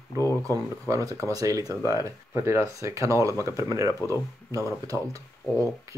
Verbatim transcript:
Då kom, kan man säga lite där på deras kanaler man kan prenumerera på då när man har betalt. Och